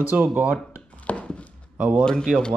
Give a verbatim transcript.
Also got a warranty of